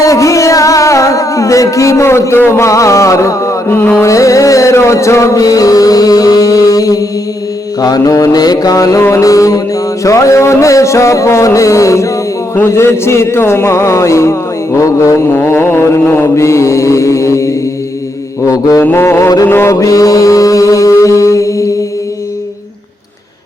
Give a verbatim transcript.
দেখিয়া দেখিব তোমার নূরের ছবি, কাননে কাননে শয়নে স্বপনে খুঁজেছি তোমায় ওগো মোর নবী, ওগো মোর নবী।